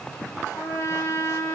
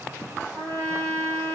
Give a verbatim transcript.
(no speech)